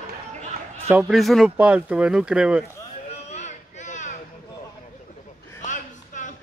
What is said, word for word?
S-au prins unul pe altul, bă, nu cred, bă.